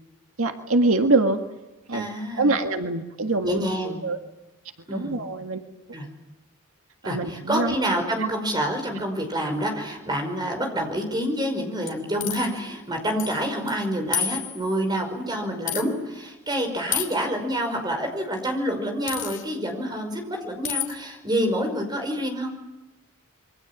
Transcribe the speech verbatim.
Yeah, em hiểu được, à, tóm lại À, là mình phải nhẹ dùng nhàng. từ nhạc đúng Ừm, rồi, mình rồi. Rồi, rồi mình cũng có nói khi nào trong công sở, trong công việc làm đó, bạn, ờ, bất đồng ý kiến với những người làm chung ha, mà tranh cãi hổng ai nhường ai hết, người nào cũng cho mình là đúng, cái cãi vã lẫn nhau hoặc là ít nhất là tranh luận lẫn nhau rồi cái giận hờn xích mích lẫn nhau vì mỗi người có ý riêng hông?